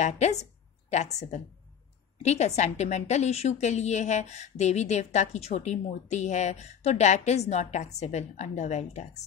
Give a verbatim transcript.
That is taxable. ठीक है, sentimental issue के लिए है, देवी देवता की छोटी मूर्ति है, तो that is not taxable under wealth tax.